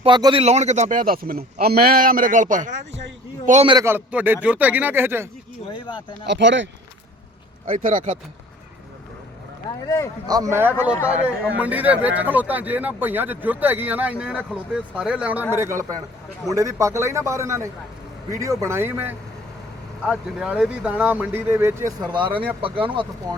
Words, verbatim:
ਪੱਗ ਉਹਦੀ ਲਾਉਣ ਕਿਦਾਂ ਪਿਆ ਦੱਸ ਮੈਨੂੰ। ਆ ਮੈਂ ਆਇਆ ਮੇਰੇ ਗਲ ਪਾ ਪੋ ਮੇਰੇ ਗਲ। ਤੁਹਾਡੇ ਜ਼ਰੂਰਤ ਹੈਗੀ ਨਾ ਕਿਸੇ 'ਚ ਆ ਫੜੇ ਇੱਥੇ ਰੱਖ ਹੱਥ। ਆ ਮੈਂ ਖਲੋਤਾ ਜੇ ਮੰਡੀ ਦੇ ਵਿੱਚ ਖਲੋਤਾ। ਜੇ ਨਾ ਭਈਆਂ 'ਚ ਜ਼ਰੂਰਤ ਹੈਗੀ ਆ ਨਾ ਇੰਨੇ ਇਹਨੇ ਖਲੋਤੇ ਸਾਰੇ ਲੈਣ ਮੇਰੇ ਗਲ ਪੈਣ। ਮੁੰਡੇ ਦੀ ਪੱਗ ਲਈ ਨਾ ਬਾਹਰ ਇਹਨਾਂ ਨੇ ਵੀਡੀਓ ਬਣਾਈ ਮੈਂ। ਆ ਜੰਡਿਆਲੇ ਦੀ ਦਾਣਾ ਮੰਡੀ ਦੇ ਵਿੱਚ ਸਰਦਾਰਾਂ ਦੀਆਂ ਪੱਗਾਂ ਨੂੰ ਹੱਥ ਪਾਉਣ